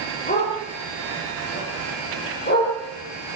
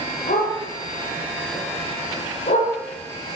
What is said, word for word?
(no speech)